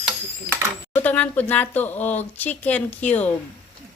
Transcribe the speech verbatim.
Butangan pud nato og chicken cube.